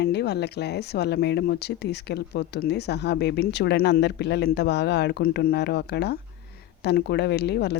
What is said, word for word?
అండి వాళ్ళ క్లాస్ వాళ్ళ మేడం వచ్చి తీసుకెళ్ళిపోతుంది సహా బేబీని. చూడండి అందరు పిల్లలు ఎంత బాగా ఆడుకుంటున్నారో అక్కడ. తను కూడా వెళ్ళి వాళ్ళ